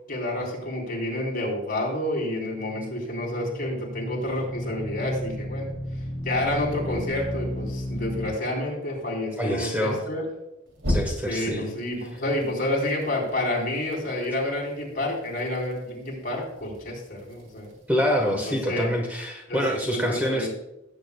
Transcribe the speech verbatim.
quedar así como que bien endeudado y en el momento dije, no, sabes que ahorita tengo otras responsabilidades y dije, bueno, ya harán otro concierto y pues desgraciadamente falleció. Falleció. Dexter, sí. Sí. Pues, sí, o sea, y pues ahora sí que para, para mí, o sea, ir a ver a Linkin Park era ir a ver Linkin Park con Chester, ¿no? O sea, claro, sí, totalmente. Bueno, sus canciones...